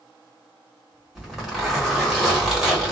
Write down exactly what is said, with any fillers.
(no speech)